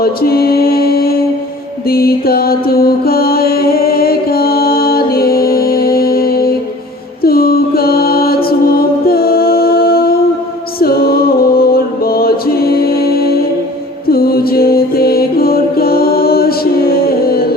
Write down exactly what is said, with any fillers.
दिता तुका एकान एक तुकाच मुक्त सोर बजे तुझे ते